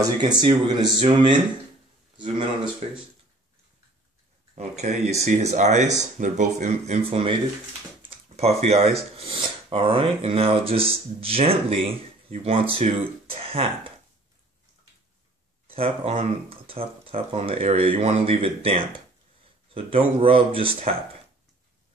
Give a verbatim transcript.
As you can see, we're going to zoom in. Zoom in on his face. Okay, you see his eyes. They're both in inflamed. Puffy eyes. Alright, and now just gently, you want to tap. Tap on, tap, tap on the area. You want to leave it damp. So don't rub, just tap.